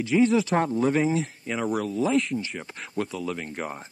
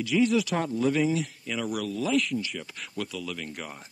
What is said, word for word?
Jesus taught living in a relationship with the living God.